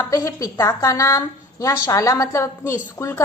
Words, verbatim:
पे है पिता का नाम, यहाँ शाला मतलब अपनी स्कूल का